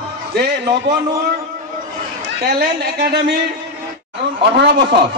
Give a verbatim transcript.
যে নবনুৰ টেলেণ্ট একাডেমীৰ অঠৰ বছৰ